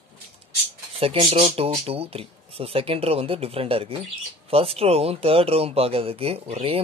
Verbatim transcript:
Second row two two three. So second row வந்து டிஃப்ரெண்ட்டாக இருக்குது. ஃபர்ஸ்ட் ரோவும் தேர்ட் ரோவும் பார்க்கறதுக்கு ஒரே